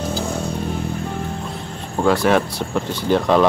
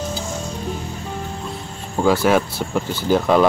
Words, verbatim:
Semoga sehat seperti sedia kala.